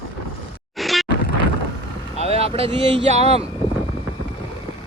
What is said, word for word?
હવે આપણે જઈએ આમ